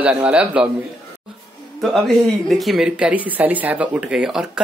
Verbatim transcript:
जाने वाला है ब्लॉग में। तो अभी देखिए मेरी प्यारी सी साली साहबा उठ गई है और